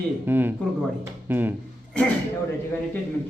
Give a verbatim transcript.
कुर्डवाडी एवढ्या ठिकाणी ट्रीटमेंट